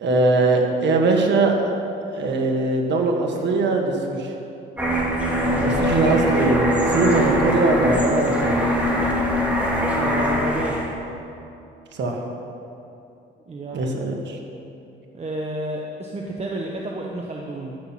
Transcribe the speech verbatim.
آه يا باشا، آه، الدولة الأصلية للسوشي. السوشي ده أصل إيه؟ الصين ولا كوريا ولا يابان؟ صح. يلا. اسأل يا باشا. آه، اسم الكتاب اللي كتبه ابن خلدون.